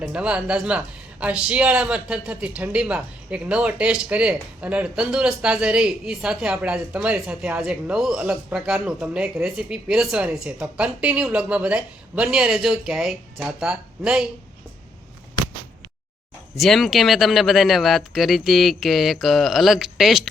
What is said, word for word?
નવા અંદાજમાં આ શિયાળામાં થતી ઠંડીમાં એક નવો ટેસ્ટ કરીએ અને તંદુરસ્ત તાજા રહી એ સાથે આપણે આજે તમારી સાથે આજે એક નવું અલગ પ્રકારનું તમને એક રેસીપી પીરસવાની છે. તો કન્ટિન્યુ વ્લોગમાં બધાય બન્યા રહેજો, ક્યાંય જાતા નહીં. જેમ કે મેં તમને બધાને વાત કરી હતી કે એક અલગ ટેસ્ટ